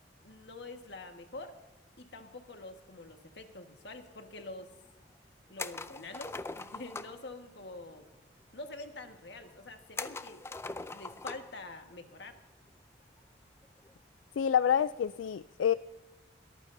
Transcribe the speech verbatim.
no es la mejor, y tampoco los como los efectos visuales, porque los, los enanos no son como, no se ven tan reales, o sea, se ven que les falta mejorar. Sí, la verdad es que sí. Eh,